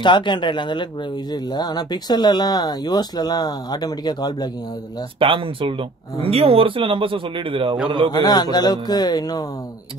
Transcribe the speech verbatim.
Stock ஆண்ட்ராய்டில் அந்த அளவுக்கு இது இல்லை. ஆனால் பிக்சல்லாம் யூஎஸ்லாம் ஆட்டோமேட்டிக்காக கால் பிளாக்கிங் ஆகுது இல்லை, ஸ்பேம்னு சொல்லிட்டோம். இங்கேயும் ஒரு சில நம்பர்ஸை சொல்லிடுதுடா ஓரளவுக்கு, அந்த அளவுக்கு இன்னும்